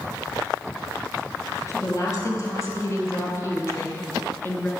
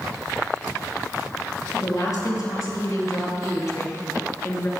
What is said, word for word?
The last intoxicating drop you take in